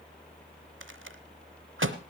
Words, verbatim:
(no speech)